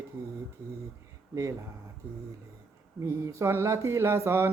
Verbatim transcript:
ทีทีเลลาทีเลมีส่วนละทีละซ้อน